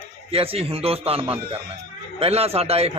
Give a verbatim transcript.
कि असीं हिंदुस्तान बंद करना है। पहला साडा ये